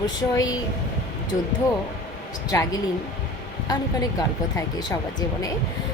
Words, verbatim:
অবশ্যই যুদ্ধ, স্ট্রাগলিং, অনেক অনেক গল্প থাকে সবার জীবনে।